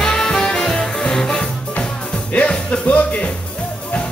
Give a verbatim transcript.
It's the boogie.